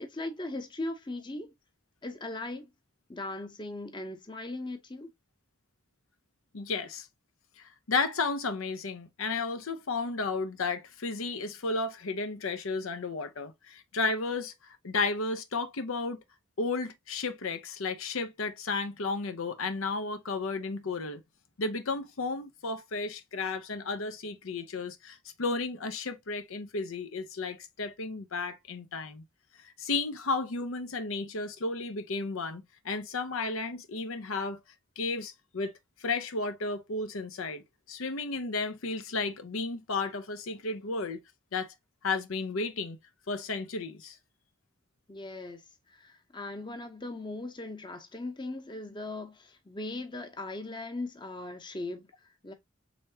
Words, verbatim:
It's like the history of Fiji is alive, dancing and smiling at you. Yes, that sounds amazing. And I also found out that Fiji is full of hidden treasures underwater. Drivers, divers talk about old shipwrecks like ship that sank long ago and now are covered in coral. They become home for fish, crabs, and other sea creatures. Exploring a shipwreck in Fiji is like stepping back in time. Seeing how humans and nature slowly became one, and some islands even have caves with freshwater pools inside. Swimming in them feels like being part of a secret world that has been waiting for centuries. Yes, and one of the most interesting things is the way the islands are shaped.